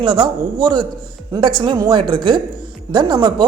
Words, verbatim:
தான் ஒவ்வொரு இண்டெக்ஸுமே மூவ் ஆகிட்டு இருக்கு. தென் நம்ம இப்போ